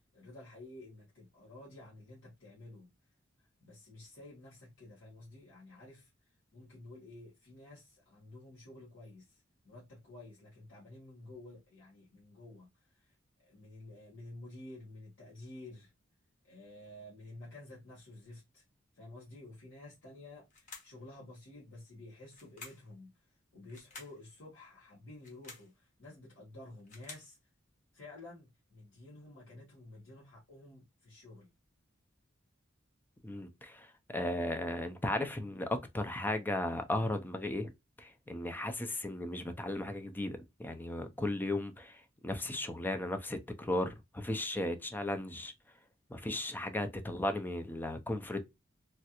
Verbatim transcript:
الرضا الحقيقي انك تبقى راضي عن اللي انت بتعمله، بس مش سايب نفسك كده. فاهم قصدي؟ يعني عارف، ممكن نقول ايه، في ناس عندهم شغل كويس، مرتب كويس، لكن تعبانين من جوه، يعني من جوه، من ال- من المدير، من التقدير، آه، من المكان ذات نفسه الزفت. فاهم قصدي؟ وفي ناس تانية شغلها بسيط بس بيحسوا بقيمتهم، وبيصحوا الصبح حابين يروحوا، ناس بتقدرهم، ناس فعلا مدينهم مكانتهم ومدينهم حقهم في الشغل. مم. آه، انت عارف ان اكتر حاجة اهرب دماغي ايه؟ اني حاسس اني مش بتعلم حاجة جديدة، يعني كل يوم نفس الشغلانة، نفس التكرار، مفيش تشالنج، مفيش حاجة تطلعني من الكومفورت